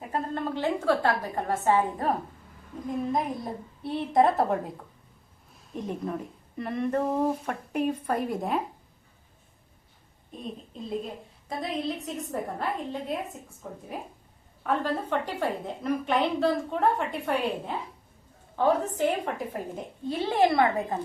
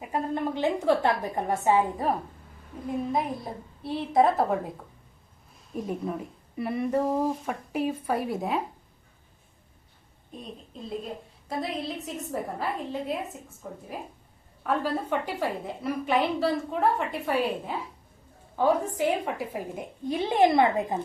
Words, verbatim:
ಯಾಕಂದ್ರೆ ನಮಗೆ ಲೆಂತ್ ಗೊತ್ತಾಗಬೇಕಲ್ವ ಸ್ಯಾರಿದು. ಇಲ್ಲಿಂದ ಇಲ್ಲಿ ಈ ಥರ ತಗೊಳ್ಬೇಕು. ಇಲ್ಲಿಗೆ ನೋಡಿ ನಂದು ಫಾರ್ಟಿ ಫೈವ್ ಇದೆ. ಈಗ ಇಲ್ಲಿಗೆ ಯಾಕಂದರೆ ಇಲ್ಲಿಗೆ ಸಿಗಿಸ್ಬೇಕಲ್ವ, ಇಲ್ಲಿಗೆ ಸಿಕ್ಕಿಸ್ಕೊಡ್ತೀವಿ. ಅಲ್ಲಿ ಬಂದು ಫಾರ್ಟಿ ಫೈವ್ ಇದೆ. ನಮ್ಮ ಕ್ಲೈಂಟ್ ಬಂದು ಕೂಡ ಫಾರ್ಟಿ ಫೈವ್ ಇದೆ, ಅವ್ರದ್ದು ಸೇಮ್ ಫಾರ್ಟಿ ಫೈವ್ ಇದೆ. ಇಲ್ಲಿ ಏನು ಮಾಡ್ಬೇಕಂತ